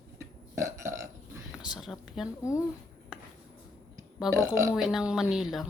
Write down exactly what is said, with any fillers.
Sarap yan, oh. Bago ko umuwi ng Manila,